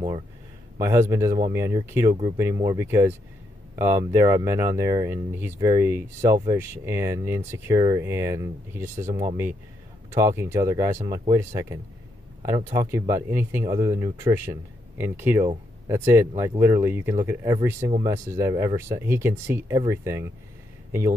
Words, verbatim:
anymore. My husband doesn't want me on your keto group anymore because um, there are men on there and he's very selfish and insecure and he just doesn't want me talking to other guys. I'm like, wait a second. I don't talk to you about anything other than nutrition and keto. That's it. Like, literally, you can look at every single message that I've ever sent. He can see everything, and you'll